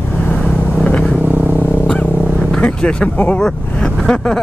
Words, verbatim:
Kick him over.